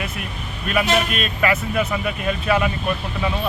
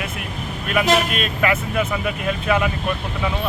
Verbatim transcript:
చేసి వీళ్ళందరికీ ప్యాసింజర్స్ అందరికీ హెల్ప్ చేయాలని కోరుకుంటున్నాను.